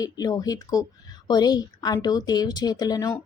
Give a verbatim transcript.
లోహిత్కు. ఒరేయ్ అంటూ దేవ్ చేతులను